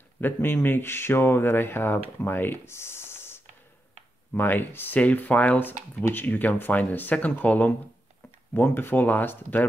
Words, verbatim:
Let me make sure that I have my my save files, which you can find in the second column, one before last,